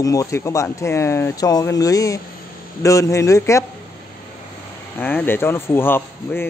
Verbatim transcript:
Một thì các bạn cho cái lưới đơn hay lưới kép đấy, để cho nó phù hợp với